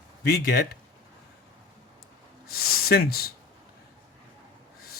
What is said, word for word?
we get since.